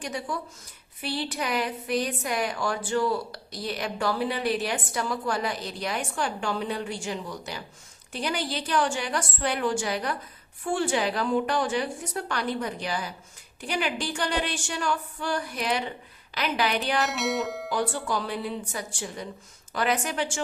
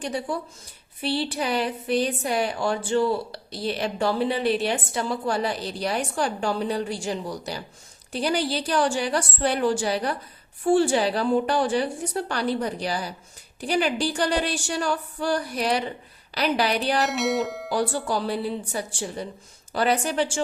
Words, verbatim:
कि देखो फीट है, फेस है, और जो ये एब्डोमिनल एरिया है, स्टमक वाला एरिया है, इसको एब्डोमिनल रीजन बोलते हैं, ठीक है ना। ये क्या हो जाएगा, स्वेल हो जाएगा, फूल जाएगा, मोटा हो जाएगा, क्योंकि इसमें पानी भर गया है, ठीक है ना। डिकलरेशन of hair and diarrhoea are more also common in such children, और ऐसे बच्चों